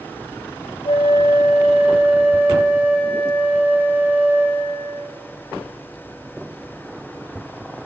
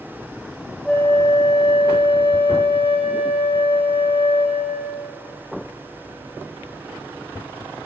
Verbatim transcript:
(no speech)